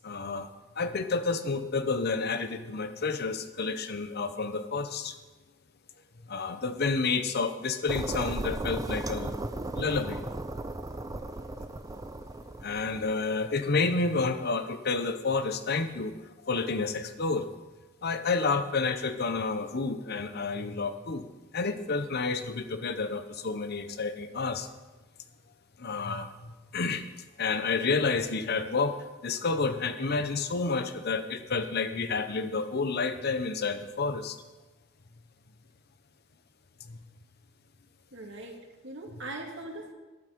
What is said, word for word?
Uh, I picked up the smooth pebble and added it to my treasures collection uh, from the forest. Uh, the wind made soft whispering sound that felt like a lullaby, and uh, it made me want uh, to tell the forest thank you for letting us explore. I, I laughed when I tripped on a root, and uh, you laughed too. And it felt nice to be together after so many exciting hours. Uh, and I realized we had walked, discovered, and imagined so much that it felt like we had lived a whole lifetime inside the forest. Right. You know, I found a